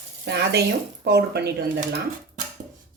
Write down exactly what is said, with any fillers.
அதையும் பவுடர் பண்ணிட்டு வந்துடலாம்.